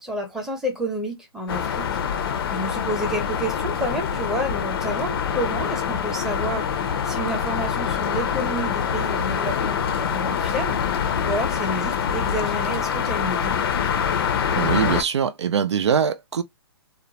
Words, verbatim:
Sur la croissance économique en Afrique. Je me suis posé quelques questions quand même, tu vois, notamment comment est-ce qu'on peut savoir si une information sur l'économie des pays en développement est vraiment fiable ou alors c'est juste exagéré? Est-ce que tu as une idée? Oui, bien sûr. Et bien déjà,